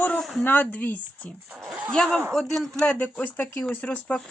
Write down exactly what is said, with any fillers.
сорок на двісті. Я вам один пледик ось такий ось розпакую.